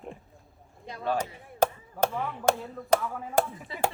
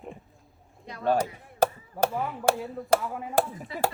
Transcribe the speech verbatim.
ร้อยรับรองบ่เห็นลูกสาวเขาแน่นอน